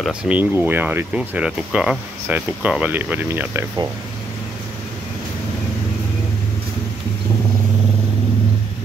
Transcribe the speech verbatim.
Dah seminggu yang hari tu saya dah tukar. Saya tukar balik pada minyak Type four.